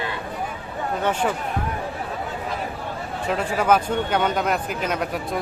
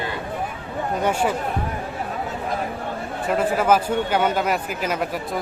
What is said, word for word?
দর্শক ছোট ছোট বাছুর কেমন দামে আজকে কেনা বেচা চলছে।